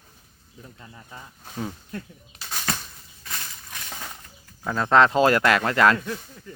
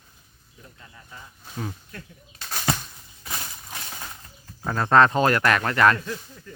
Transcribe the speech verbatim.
เรื่องการนาซาอืมการนาซาท่อจะแตกไหมอาจารย์